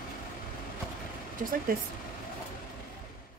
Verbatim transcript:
just like this.